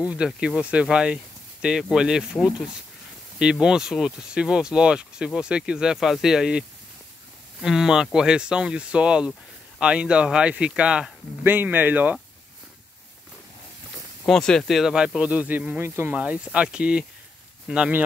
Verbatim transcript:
dúvida que você vai ter, colher frutos e bons frutos. Se você, lógico, se você quiser fazer aí uma correção de solo, ainda vai ficar bem melhor. Com certeza vai produzir muito mais. Aqui na minha